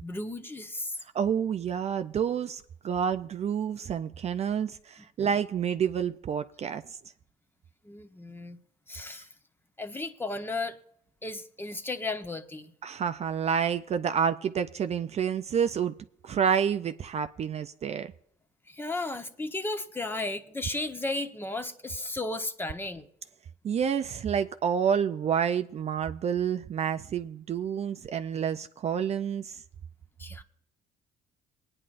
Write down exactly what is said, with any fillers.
Bruges. Oh, yeah, those carved roofs and canals like medieval podcasts. Hmm. Every corner is Instagram worthy. Haha, like the architecture influences would cry with happiness there. Yeah, speaking of crying, the Sheikh Zayed Mosque is so stunning. Yes, like all white marble, massive domes, endless columns. Yeah.